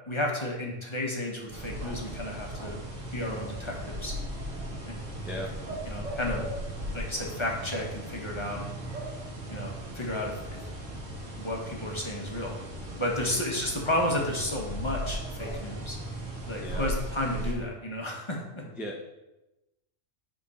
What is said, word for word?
We have to, in today's age with fake news, we kind of have to be our own detectives. And, yeah. You know, kind of, like you said, fact check and figure it out. You know, figure out if, if what people are saying is real. But there's, it's just the problem is that there's so much fake news. Like, yeah. What's the time to do that? You know? Yeah.